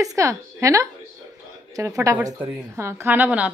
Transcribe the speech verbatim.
इसका है ना। चलो फटाफट हाँ खाना बना